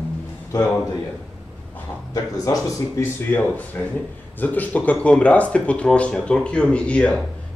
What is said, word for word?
To je onda jedan. Aha, dakle, zašto sam pisao i el u srednje? Zato što kako vam raste potrošnja, toliko vam je i el,